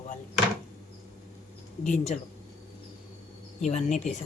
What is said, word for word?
గింజలు ఇవన్నీ తీసి